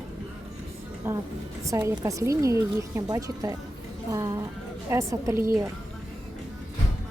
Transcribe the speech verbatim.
Це якась лінія їхня, бачите, Ес-Ательєр.